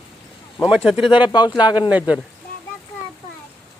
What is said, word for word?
mamma छत्री जरा पाऊस लागत नाही तर